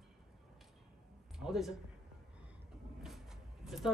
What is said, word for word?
好，这一次。